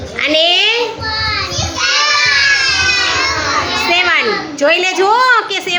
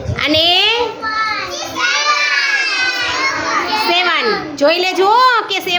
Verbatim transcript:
અને સેવન જોઈ લેજો કે સેવન